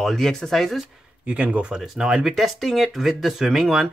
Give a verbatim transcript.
all the exercises, you can go for this. Now I'll be testing it with the swimming one